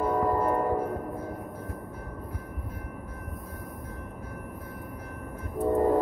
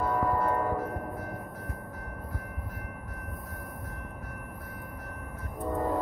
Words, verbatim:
(no speech)